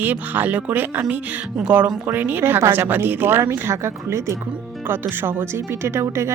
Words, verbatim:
দিয়ে ভালো করে আমি গরম করে নিয়ে ঢাকা চাপা দিয়ে দিলাম। আমি ঢাকা খুলে দেখুন কত সহজেই পিঠেটা উঠে গেল।